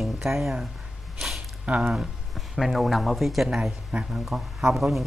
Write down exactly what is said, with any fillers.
những cái uh, menu nằm ở phía trên này nè, nó có không có những